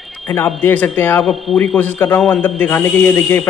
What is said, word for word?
And आप देख सकते हैं, आपको पूरी कोशिश कर रहा हूँ अंदर दिखाने की। ये देखिए